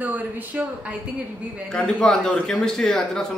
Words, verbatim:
ஒரு விஷயம் I think it will be very கண்டிப்பா அந்த ஒரு கெமிஸ்ட்ரி அத்தனை